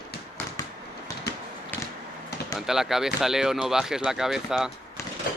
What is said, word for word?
Levanta la cabeza, Leo, no bajes la cabeza.